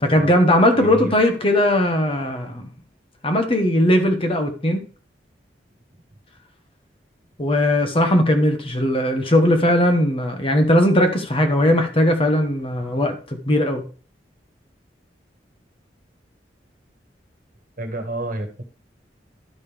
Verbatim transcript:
فكانت جامده. عملت جميل. بروتوتايب كده، عملت ليفل كده او اتنين، وصراحه ما كملتش ال- الشغل فعلا. يعني انت لازم تركز في حاجه، وهي محتاجه فعلا وقت كبير قوي. حاجة اه هي